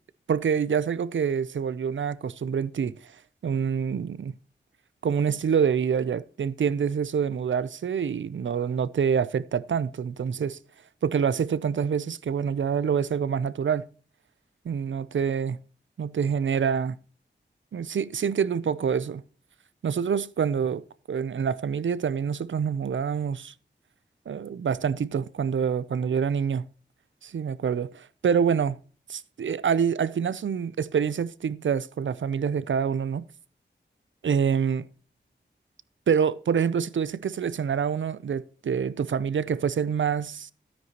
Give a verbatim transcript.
porque ya es algo que se volvió una costumbre en ti, un- como un estilo de vida, ya te entiendes eso de mudarse y no, no te afecta tanto, entonces, porque lo has hecho tantas veces que bueno, ya lo ves algo más natural, no te, no te genera, sí, sí entiendo un poco eso. Nosotros cuando en, en la familia también nosotros nos mudábamos eh, bastantito cuando, cuando yo era niño, sí, me acuerdo. Pero bueno, s- eh, al, al final son experiencias distintas con las familias de cada uno, ¿no? Em, pero, por ejemplo, si tuviese que seleccionar a uno de, de tu familia que fuese el más